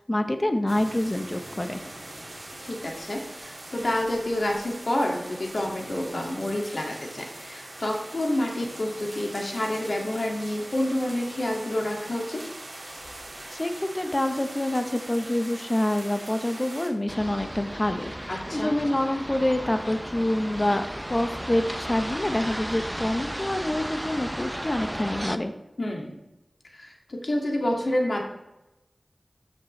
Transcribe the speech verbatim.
মাটিতে নাইট্রোজেন যোগ করে। ঠিক আছে, তো ডাল জাতীয় গাছের পর যদি টমেটো বা মরিচ লাগাতে চায় তখন মাটির প্রস্তুতি বা সারের ব্যবহার নিয়ে কোন ধরনের খেয়ালগুলো রাখা উচিত? সেক্ষেত্রে ডাল জাতীয় গাছের পর জৈব সার বা পচা গোবর মেশানো অনেকটা ভালো। আচ্ছা। জমি নরম করে তারপর চুন বা ফসফেট সার দিলে দেখা যায় যে টমেটো আর মরিচের জন্য পুষ্টি অনেকখানি বাড়ে। হুম। তো কেউ যদি বছরের মা